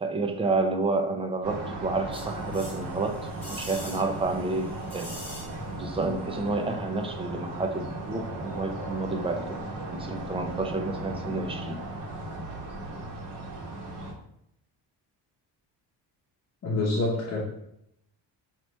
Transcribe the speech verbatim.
لأ يرجع اللي هو أنا جرّبت وعارف الصح دلوقتي من الغلط، مش عارف أنا هاعرف أعمل إيه قدّام، بالضبط بحيث إن هو يأهّل نَفْسه لمرحلة البلوغ إن هو يكون ناضج بعد كده، من سِن تمنتاشر مثلًا سِن عشرين. بالضبط كده.